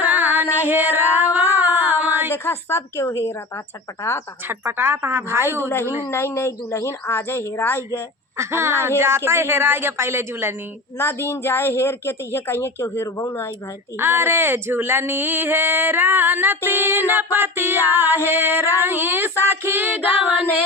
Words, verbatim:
देखा सब के हेरा था, छटपटाता छटपटाता भाई दुल्हन नहीं नहीं दुल्हन आ जाए हेराई गए जाता है हेराई गए पहले झूलनी ना दिन जाए हेर के तो ये कहिए क्यों हेरबो ना आई भाई। अरे झूलनी हेरा न तीन पतिया हेरा सखी गवने